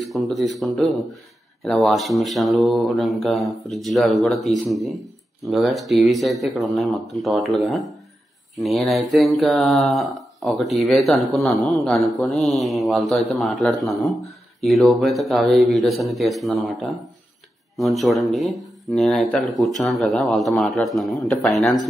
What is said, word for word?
తీసుకుంటూ తీసుకుంటూ ఇలా వాషింగ్ మిషన్లు ఇంకా ఫ్రిడ్జ్లు అవి కూడా తీసింది. ఇంకా టీవీస్ అయితే ఇక్కడ ఉన్నాయి మొత్తం టోటల్గా. నేనైతే ఇంకా ఒక టీవీ అయితే అనుకున్నాను, ఇంకా అనుకుని వాళ్ళతో అయితే మాట్లాడుతున్నాను. ఈ లోపు అయితే కావ్య వీడియోస్ అన్ని తీస్తుంది అనమాట. చూడండి, నేనైతే అక్కడ కూర్చున్నాను కదా, వాళ్ళతో మాట్లాడుతున్నాను. అంటే ఫైనాన్స్